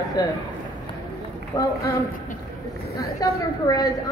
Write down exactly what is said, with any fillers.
Well, um, Senator Perez,